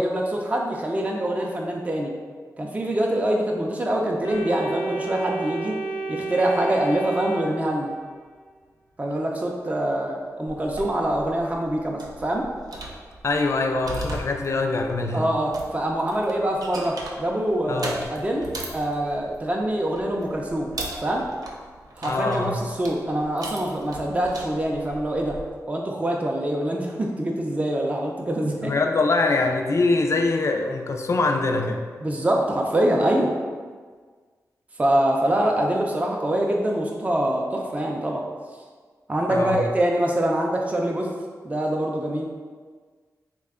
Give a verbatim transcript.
جايب لك صوت حد يخليه يغني اغنيه لفنان تاني. كان في فيديوهات الاي دي كانت منتشره قوي، كان ترند يعني فاهم، كل شويه حد يجي يخترع حاجه يالفها فاهم ويرميها لنا. فيقول لك صوت ام كلثوم على اغنيه لحمو بيكا مثلا فاهم؟ ايوه ايوه بشوف الحاجات اللي الاي بيعملها. اه فقاموا عملوا ايه بقى في مره؟ جابوا آه. اديل آه تغني اغنيه لام كلثوم فاهم؟ حرفيا نفس الصوت. انا اصلا ما صدقتش وداني فاهم اللي هو ايه ده؟ هو انتوا اخوات ولا ايه؟ ولا انتوا جيتوا ازاي ولا عملتوا كده ازاي؟ بجد والله يعني يعني دي زي ام كلثوم عندنا كده بالظبط حرفيا. ايوه ف... فلا لا اديل بصراحه قويه جدا وصوتها تحفه يعني طبعا. عندك بقى ايه تاني مثلا؟ عندك تشارلي بوث ده ده برضه جميل.